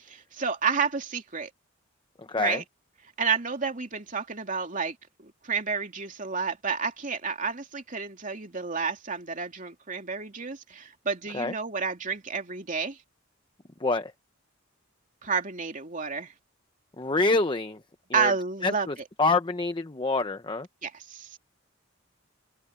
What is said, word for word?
So I have a secret, Okay. right? And I know that we've been talking about like cranberry juice a lot, but I can't, I honestly couldn't tell you the last time that I drank cranberry juice. But do you Okay. know what I drink every day? What? Carbonated water. Really? You're I obsessed love with it. carbonated water, huh? Yes.